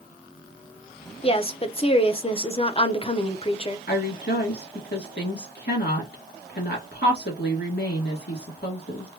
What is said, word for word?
Yes, but seriousness is not unbecoming in a preacher. I rejoice because things cannot, cannot possibly remain as he supposes.